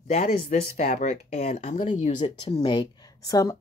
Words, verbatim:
that is this fabric, and I'm going to use it to make some